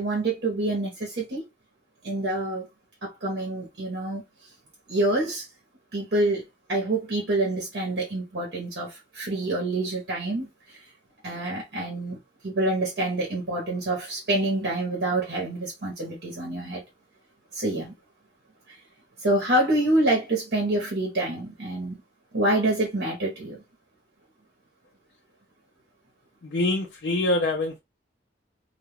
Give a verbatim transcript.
want it to be a necessity in the upcoming, you know, years. People, I hope people understand the importance of free or leisure time, uh, and people understand the importance of spending time without having responsibilities on your head. So yeah. So how do you like to spend your free time, and why does it matter to you? Being free or having